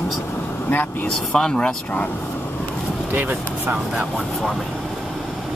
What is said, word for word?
Nappy's Fun Restaurant. David found that one for me.